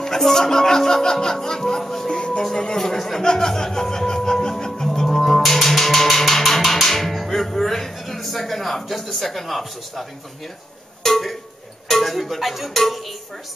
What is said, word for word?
We're, we're ready to do the second half, just the second half. So starting from here, okay? And then we got I do B A first.